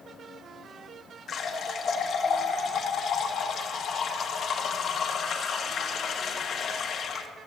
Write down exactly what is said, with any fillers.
(no speech)